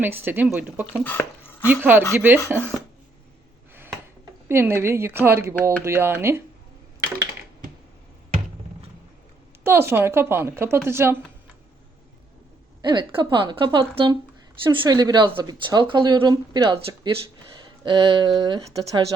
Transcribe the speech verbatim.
Demek istediğim buydu. Bakın yıkar gibi bir nevi yıkar gibi oldu yani. Daha sonra kapağını kapatacağım. Evet, kapağını kapattım. Şimdi şöyle biraz da bir çalkalıyorum. Birazcık bir e, deterjan